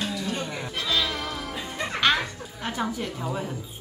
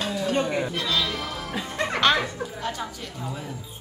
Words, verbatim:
저녁에 아,啊，酱蟹调味很足。